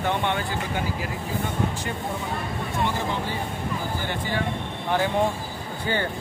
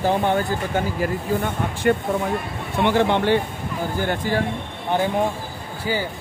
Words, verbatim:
બતાવવામાં આવે છે એ પ્રકારની ગેરરીતિઓના આક્ષેપ કરવામાં આવે છે. સમગ્ર મામલે જે રેસિડેન્ટ આરએમઓ છે